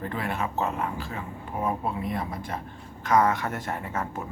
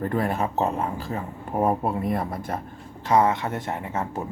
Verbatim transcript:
ไปด้วยนะครับก่อนล้างเครื่องเพราะว่าพวกนี้มันจะค่าค่าใช้จ่ายในการปลด